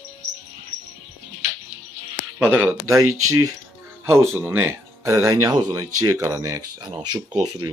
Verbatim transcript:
まあだから第一ハウスのね、第二ハウスのいちエーからね、あの出港する